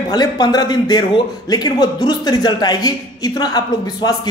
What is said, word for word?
भले पंद्रह दिन देर हो लेकिन वो दुरुस्त रिजल्ट आएगी, इतना आप लोग विश्वास कीजिए।